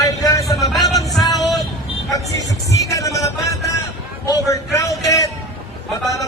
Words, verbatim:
Sa mababang sahod, pagsisiksikan ng mga bata, overcrowded, mababang